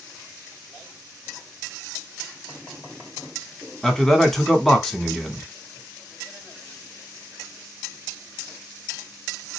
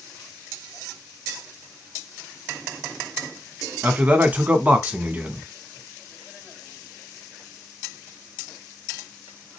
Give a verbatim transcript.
After that, I took up boxing again.